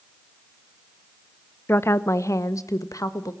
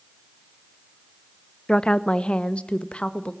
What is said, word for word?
Struck out my hands to the palpable